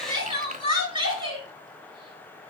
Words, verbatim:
They don't love me.